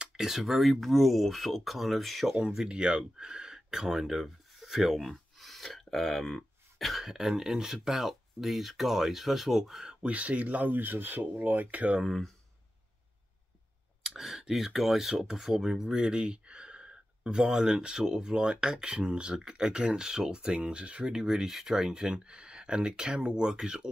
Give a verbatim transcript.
it's a very raw sort of kind of shot on video kind of film. Um, and, and it's about these guys. First of all, we see loads of sort of like um, these guys sort of performing really violent sort of like actions against sort of things. It's really, really strange. And, and the camera work is